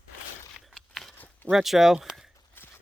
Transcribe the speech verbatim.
retro